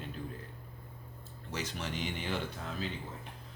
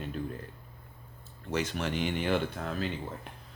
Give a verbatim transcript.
and do that. Waste money any other time anyway.